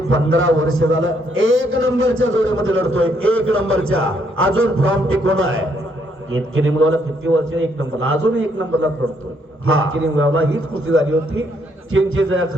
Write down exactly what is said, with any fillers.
पंधरा वर्ष झालं एक नंबरच्या जोड्यामध्ये लढतोय, एक नंबरच्या. अजून फॉर्म टिकून आहे. केतकी निमगावला किती वर्ष एक नंबरला, अजून एक नंबरला लढतोय. केतकी निमगावला हीच कुस्ती झाली होती. चिंचेचा